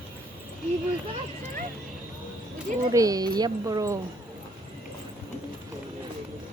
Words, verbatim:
ওরে ইয়া বড়